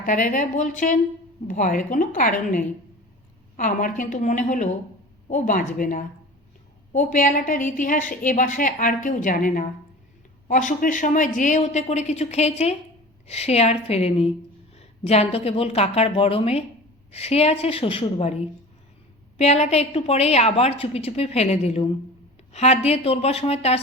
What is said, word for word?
ডাক্তারেরা বলছেন ভয়ের কোনো কারণ নেই। আমার কিন্তু মনে হলো ও বাঁচবে না। ও পেয়ালাটার ইতিহাস এ বাসায় আর কেউ জানে না। অসুখের সময় যে ওতে করে কিছু খেয়েছে সে আর ফেরেনি। জানতো কেবল কাকার বড় মেয়ে, সে আছে শ্বশুর বাড়ি। পেয়ালাটা একটু পরেই আবার চুপি চুপি ফেলে দিলুম। হাত দিয়ে তোলবার সময় তার